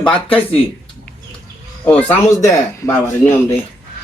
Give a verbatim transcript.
ভাত খাইছি ও চামচ দে বাবার নিয়ম রে